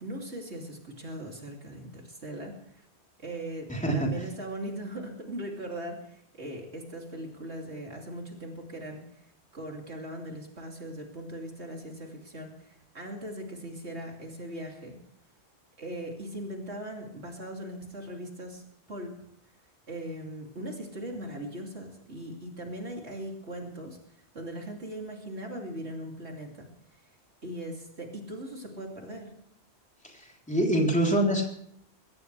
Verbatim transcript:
No sé si has escuchado acerca de Interstellar. Eh, también está bonito recordar eh, estas películas de hace mucho tiempo que eran con, que hablaban del espacio desde el punto de vista de la ciencia ficción, antes de que se hiciera ese viaje. Eh, y se inventaban, basados en estas revistas pulp, eh, unas historias maravillosas. Y, y también hay, hay cuentos donde la gente ya imaginaba vivir en un planeta. Y, este, y todo eso se puede perder. Y incluso en ese,